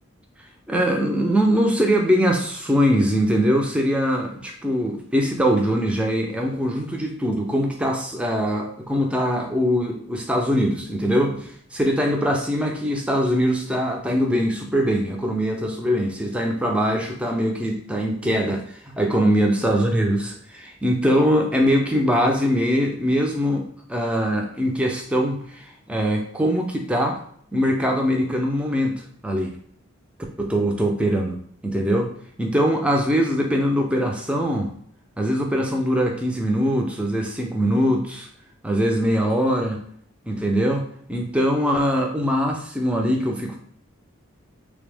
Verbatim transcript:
É, não, não seria bem ações, entendeu? Seria, tipo, esse Dow Jones já é, é um conjunto de tudo. Como que tá, ah, como tá o, os Estados Unidos, entendeu? Se ele tá indo para cima, é que os Estados Unidos tá, tá indo bem, super bem, a economia tá super bem. Se ele tá indo para baixo, tá meio que tá em queda a economia dos Estados Unidos. Então, é meio que em base me, mesmo ah, em questão eh, como que tá o mercado americano no momento ali eu tô, tô operando, entendeu? Então, às vezes, dependendo da operação, às vezes a operação dura quinze minutos, às vezes cinco minutos, às vezes meia hora, entendeu? Então, ah, o máximo ali que eu fico